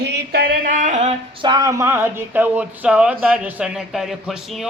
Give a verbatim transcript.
ही करना सामाजिक उत्सव दर्शन कर खुशियों